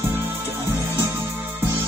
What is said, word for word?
(no speech)